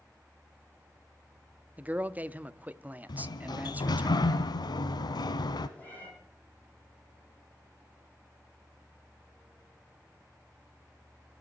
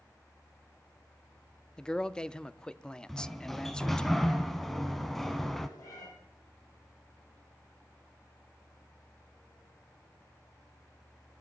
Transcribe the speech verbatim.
The girl gave him a quick glance, and Rance returned.